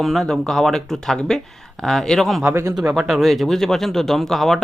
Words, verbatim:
কম নয়, দমকা হাওয়ার একটু থাকবে, এরকমভাবে কিন্তু ব্যাপারটা রয়েছে, বুঝতে পারছেন। তো দমকা হাওয়াটা